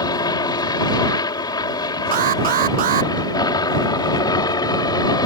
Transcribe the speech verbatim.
(no speech)